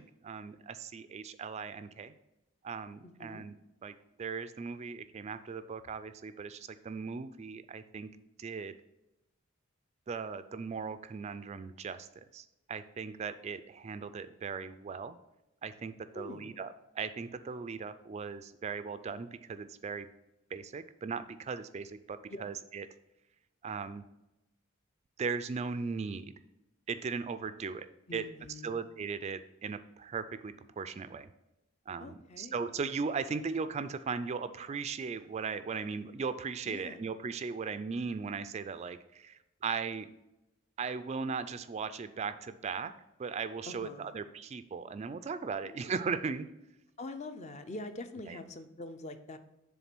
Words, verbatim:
um, S C H L I N K. Um, mm-hmm. And like there is the movie, it came after the book obviously, but it's just like the movie I think did the the moral conundrum justice. I think that it handled it very well. I think that the lead up, I think that the lead up was very well done because it's very basic, but not because it's basic, but because it, um, there's no need. It didn't overdo it. It mm-hmm. facilitated it in a perfectly proportionate way. Um, okay. So, so you, I think that you'll come to find you'll appreciate what I, what I mean. You'll appreciate yeah. it, and you'll appreciate what I mean when I say that. Like, I, I will not just watch it back to back, but I will show uh-huh. it to other people, and then we'll talk about it. You know what I mean? Oh, I love that. Yeah, I definitely okay. have some films like that